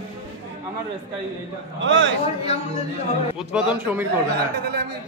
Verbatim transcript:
উৎপাদন সমীর করবে না।